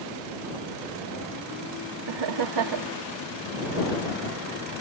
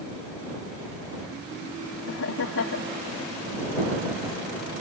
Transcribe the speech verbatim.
(no speech)